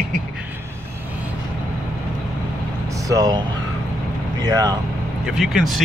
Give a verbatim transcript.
So, yeah, if you can see